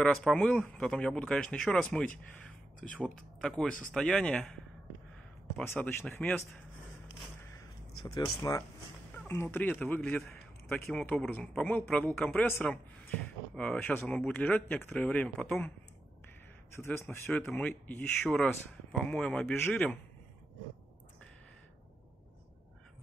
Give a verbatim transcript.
Раз помыл, потом я буду, конечно, еще раз мыть. То есть вот такое состояние посадочных мест. Соответственно, внутри это выглядит таким вот образом. Помыл, продул компрессором. Сейчас оно будет лежать некоторое время. Потом, соответственно, все это мы еще раз помоем, обезжирим.